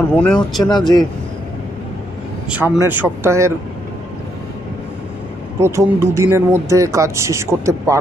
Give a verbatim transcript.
মনে হচ্ছে না যে সামনের সপ্তাহের প্রথম দুদিনের মধ্যে কাজ শেষ করতে পারব।